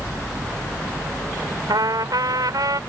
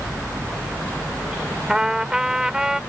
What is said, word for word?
(no speech)